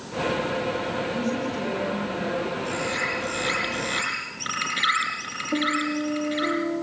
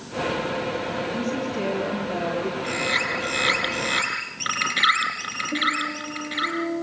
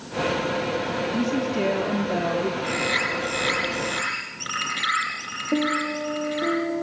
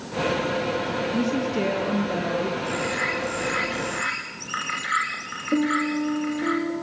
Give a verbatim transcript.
This is there on the